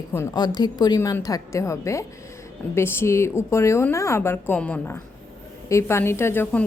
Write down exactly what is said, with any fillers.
দেখুন অর্ধেক পরিমাণ থাকতে হবে, বেশি উপরেও না আবার কমও না। এই পানিটা যখন